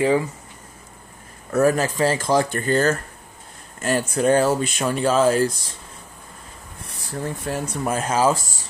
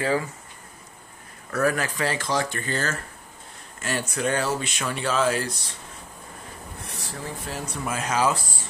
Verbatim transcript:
A Redneck Fan Collector here, and today I'll be showing you guys ceiling fans in my house.